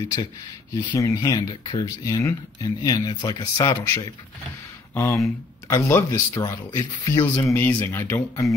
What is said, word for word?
to your human hand. It curves in and in. It's like a saddle shape. Um, I love this throttle. It feels amazing. I don't, I'm